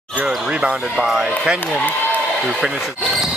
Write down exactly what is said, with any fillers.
Good, rebounded by Kenyon, who finishes.